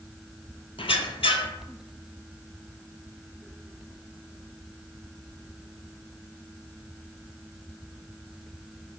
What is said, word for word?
(no speech)